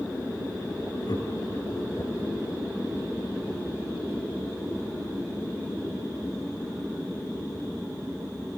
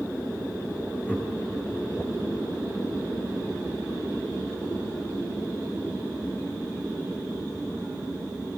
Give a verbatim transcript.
(no speech)